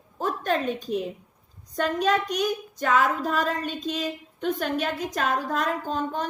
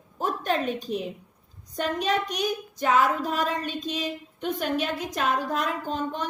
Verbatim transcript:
उत्तर लिखिए। संज्ञा की चार उदाहरण लिखिए। तो संज्ञा के चार उदाहरण कौन कौन